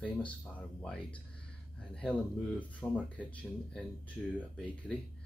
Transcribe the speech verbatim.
famous far and wide, and Helen moved from her kitchen into a bakery,